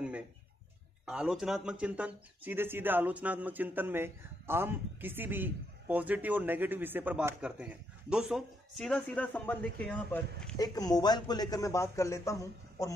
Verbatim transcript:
में आलोचनात्मक चिंतन, सीधे सीधे आलोचनात्मक चिंतन में हम किसी भी पॉजिटिव और नेगेटिव विषय पर बात करते हैं। दोस्तों सीधा सीधा संबंध देखिए, यहाँ पर एक मोबाइल को लेकर मैं बात कर लेता हूँ और